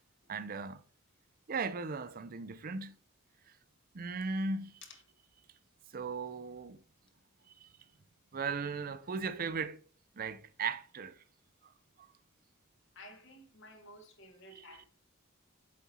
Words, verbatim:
and uh, yeah, it was uh, something different. Mm, so, well, who's your favorite like actor? I think my most favorite actor.